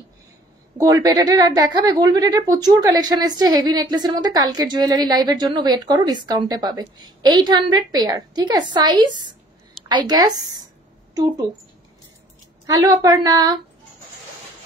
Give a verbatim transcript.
গোল plated আর দেখাবে, গোল প্লেটেডের প্রচুর collection এসছে হেভি নেকলেসের মধ্যে। কালকের জুয়েলারি লাইভের জন্য ওয়েট করো, ডিসকাউন্টে পাবে। এইট হান্ড্রেড পেয়ার, ঠিক আছে। Size I guess two two. Hello Aparna,